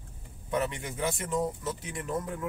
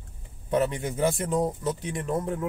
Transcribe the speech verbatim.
Para mi desgracia no, no tiene nombre, no